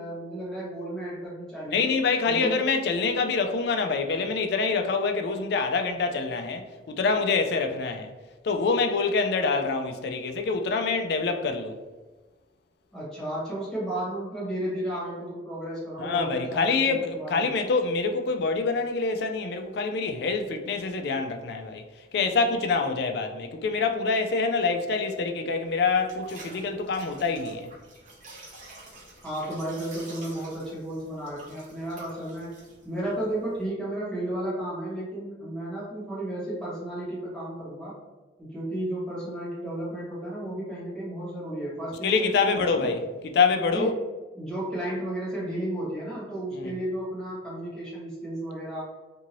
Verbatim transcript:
मुझे लग रहा है गोल में ऐड करनी चाहिए। नहीं नहीं भाई, खाली अगर मैं चलने का भी रखूंगा ना भाई, पहले मैंने इतना ही रखा हुआ है कि रोज मुझे आधा घंटा चलना है, उतना मुझे ऐसे रखना है, तो वो मैं गोल के अंदर डाल रहा हूँ इस तरीके से कि उतना मैं डेवलप कर लूँ। अच्छा अच्छा, उसके बाद में मतलब धीरे धीरे आगे को तुम प्रोग्रेस करो, हाँ भाई, खाली ये खाली मैं तो, मेरे को कोई बॉडी बनाने के लिए ऐसा नहीं है, मेरे को खाली मेरी हेल्थ फिटनेस ऐसे ध्यान रखना है भाई, कि ऐसा कुछ ना हो जाए बाद में, क्योंकि मेरा पूरा ऐसे है ना लाइफस्टाइल इस तरीके का है कि मेरा कुछ फिजिकल तो काम होता ही नहीं है। हाँ तो भाई बिल्कुल तुमने बहुत अच्छे गोल्स बना रखे हैं अपने यार। असल में मेरा तो देखो ठीक है, मेरा फील्ड वाला काम है, लेकिन मैं ना अपनी थोड़ी वैसी पर्सनालिटी पे काम करूंगा, क्योंकि जो पर्सनालिटी डेवलपमेंट होता है ना वो भी कहीं ना कहीं बहुत जरूरी है। फर्स्ट उसके लिए स्टेज किताबें पढ़ो भाई, किताबें पढ़ो। नहीं, जो क्लाइंट वगैरह से डीलिंग होती है ना, तो उसके लिए जो अपना कम्युनिकेशन स्किल्स वगैरह